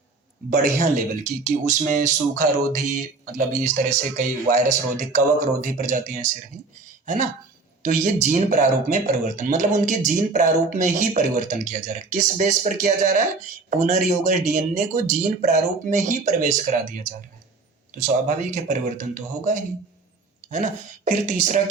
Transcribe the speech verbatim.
बढ़िया लेवल की कि उसमें सूखा रोधी, मतलब इस तरह से कई वायरस रोधी, कवक रोधी प्रजातियां ऐसे रहीं, है ना। तो ये जीन प्रारूप में परिवर्तन, मतलब उनके जीन प्रारूप में ही परिवर्तन किया जा रहा है। किस बेस पर किया जा रहा है? पुनर्योगज डीएनए को जीन प्रारूप में ही प्रवेश करा दिया जा रहा है, तो स्वाभाविक है परिवर्तन तो होगा ही, है ना। फिर तीसरा